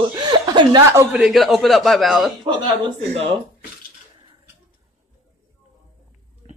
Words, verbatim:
I'm not opening. Gonna open up my mouth. Hold on, listen though.